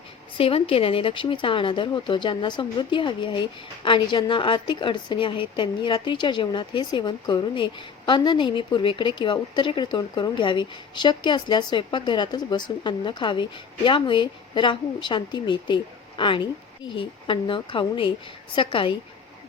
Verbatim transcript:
सेवन केल्याने लक्ष्मीचा अनादर होतो. ज्यांना समृद्धी हवी आहे आणि ज्यांना आर्थिक अडचणी आहेत त्यांनी रात्रीच्या जेवणात हे सेवन करू नये. अन्न नेहमी पूर्वेकडे किंवा उत्तरेकडे तोंड करून घ्यावे. शक्य असल्यास स्वयंपाकघरातच बसून अन्न खावे. यामुळे राहू शांती मिळते आणि ही अन्न खाऊ नये. सकाळी